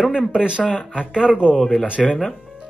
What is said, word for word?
Era una empresa a cargo de la Sedena